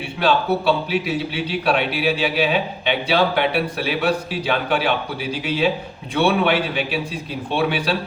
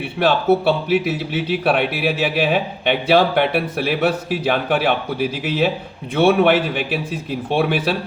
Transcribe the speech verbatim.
इसमें आपको complete eligibility criteria दिया गया है, एग्जाम पैटर्न, सिलेबस की जानकारी आपको दे दी गई है, जोन वाइज वैकेंसीज की इंफॉर्मेशन,